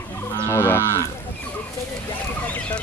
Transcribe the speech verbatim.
ಹೌದಾ?